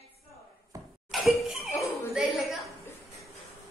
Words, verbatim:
जाईल का?